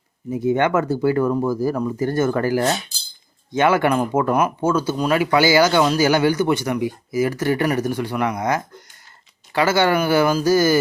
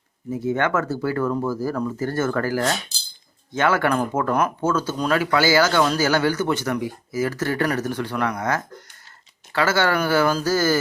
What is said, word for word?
இன்றைக்கி வியாபாரத்துக்கு போயிட்டு வரும்போது நம்மளுக்கு தெரிஞ்ச ஒரு கடையில் ஏலக்காய் நம்ம போட்டோம். போடுறதுக்கு முன்னாடி பழைய ஏலக்காய் வந்து எல்லாம் வெளுத்து போச்சு தம்பி, இது எடுத்து ரிட்டர்ன் எடுத்துன்னு சொல்லி சொன்னாங்க. கடைக்காரங்க வந்து